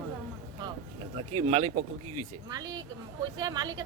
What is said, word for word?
কি মালিক পক্ষ কি কৈছে? মালিক কৈছে মালিকে